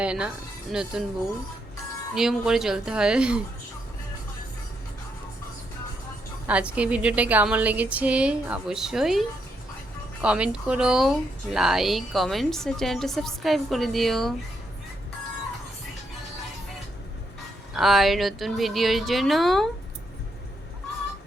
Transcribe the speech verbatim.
হয় না, নতুন বউ নিয়ম করে চলতে হয়। আজকে ভিডিওটা কেমন লেগেছে অবশ্যই কমেন্ট করো, লাইক কমেন্টস চ্যানেলটা সাবস্ক্রাইব করে দিও। আর নতুন ভিডিওর জন্য